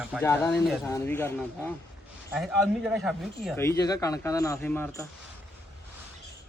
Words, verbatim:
ਜ਼ਿਆਦਾ ਨੇ ਨੁਕਸਾਨ ਵੀ ਕਰਨਾ ਤਾਂ ਇਹ ਆਦਮੀ ਜਗ੍ਹਾ ਛੱਡ ਵੀ ਕੀ ਆ ਕਈ ਜਗ੍ਹਾ ਕਣਕਾਂ ਦਾ ਨਾਸੇ ਮਾਰਤਾ